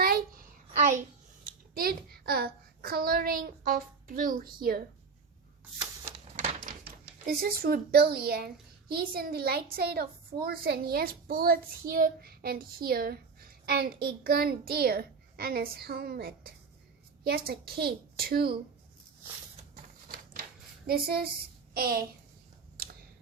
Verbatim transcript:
I, I did a coloring of blue here. This is Rebellion. He's in the light side of force and he has bullets here and here and a gun there and his helmet. He has a cape too. This is a